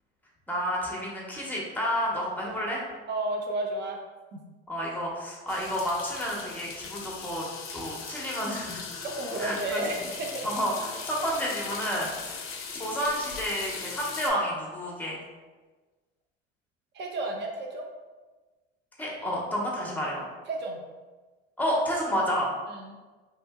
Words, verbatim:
나 재밌는 퀴즈 있다. 너 한번 해볼래? 어, 좋아, 좋아. 어, 이거, 아, 이거 맞추면 되게 기분 좋고, 또 틀리면 조금 그런데. 어, 첫 번째 질문은 조선시대 그 삼 대 왕이 누구게? 태조 아니야, 태조? 태, 어, 어떤 거 다시 말해봐. 태종. 어, 태종 맞아. 응.